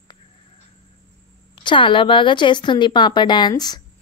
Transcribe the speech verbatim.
చాలా బాగా చేస్తుంది పాప డాన్స్.